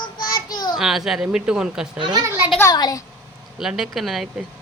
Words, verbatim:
సరే మిట్టు కొనుక్కొస్తాడు. లడ్డు కావాలి. లడ్డు ఎక్కడది అయితే